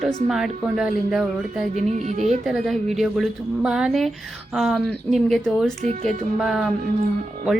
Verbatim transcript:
Photos ಮಾಡಿಕೊಂಡು ಅಲ್ಲಿಂದ ಹೊರಡ್ತಾ ಇದ್ದೀನಿ. ಇದೇ ಥರದ ವಿಡಿಯೋಗಳು ತುಂಬಾ ನಿಮಗೆ ತೋರಿಸ್ಲಿಕ್ಕೆ ತುಂಬ ಒಳ್ಳೆ